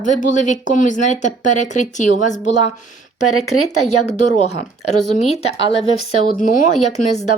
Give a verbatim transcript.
Ви були в якомусь, знаєте, перекритті, у вас була перекрита як дорога, розумієте? Але ви все одно, як не здавали,